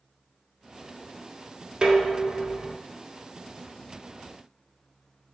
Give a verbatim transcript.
(no speech)